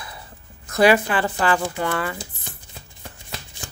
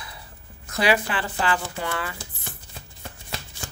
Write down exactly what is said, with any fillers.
Clarified the Five of Wands.